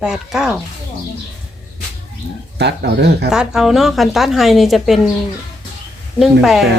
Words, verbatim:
แปดเก้าตัดเอาเด้อครับตัดเอาเนาะคันตัดให้นี่จะเป็นหนึ่งแปด